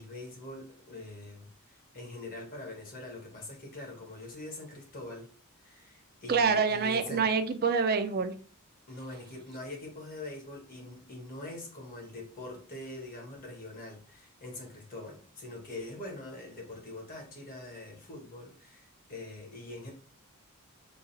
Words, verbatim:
béisbol eh, en general para Venezuela. Lo que pasa es que, claro, como yo soy de San Cristóbal Claro, y, ya no y hay, no hay ese, equipos de béisbol. no hay, equi- no hay equipos de béisbol y, y no es como el deporte, digamos, regional en San Cristóbal, sino que es, bueno, el Deportivo Táchira, el fútbol, eh, y en,